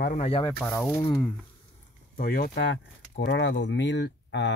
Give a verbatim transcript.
Una llave para un Toyota Corolla dos mil